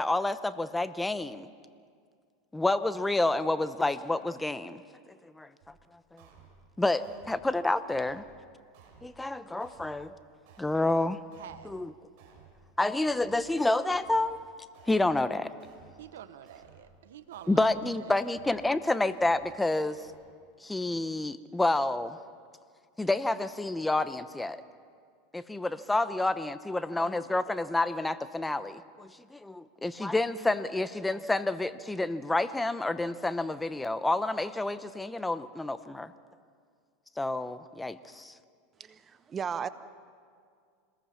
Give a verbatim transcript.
All that stuff, was that game? What was real and what was like, what was game? I think they've already talked about that. But ha- put it out there. He got a girlfriend. Girl. Who? Uh, he doesn't. Does he know that though? He don't know that. He don't know that yet. He gonna but he, but he can intimate that because he, well, he, they haven't seen the audience yet. If he would have saw the audience, he would have known his girlfriend is not even at the finale. Well, she didn't. And she didn't send. Yeah, she didn't send a. Vi- she didn't write him or didn't send him a video. All of them H O Hs. He ain't get no no note from her. So yikes. Yeah. I-